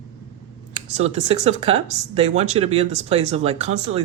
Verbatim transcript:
So with the Six of Cups, they want you to be in this place of like constantly